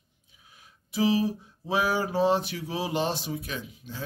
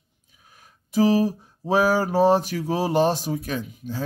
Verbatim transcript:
to where not you go last weekend.